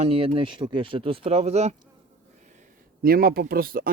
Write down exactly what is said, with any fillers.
Ani jednej sztuki jeszcze tu sprawdzę. Nie ma po prostu